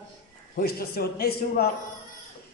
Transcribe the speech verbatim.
Хоч що се отнесува